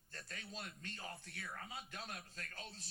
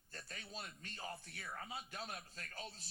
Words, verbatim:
that they wanted me off the air. I'm not dumb enough to think, oh, this is